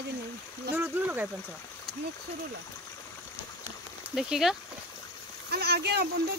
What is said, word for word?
Dulu dulu kayak panca. Next dulu lah. देखिएगा। हम आगे बंदूक